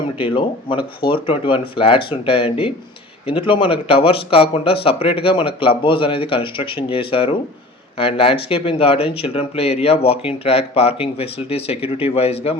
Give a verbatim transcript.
కమ్యూనిటీలో మనకు four twenty one flats ఉంటాయండి. ఇందులో మనకు టవర్స్ కాకుండా సపరేట్గా మన క్లబ్ హౌస్ అనేది కన్స్ట్రక్షన్ చేశారు. And landscaping garden, children play area, walking track, parking facility, security వైజ్గా